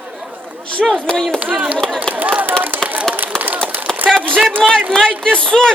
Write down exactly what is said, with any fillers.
Що з моїм сином? Та вже май, майте совість.